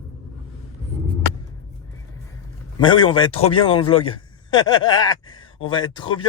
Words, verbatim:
Mais oui, on va être trop bien dans le vlog. On va être trop bien.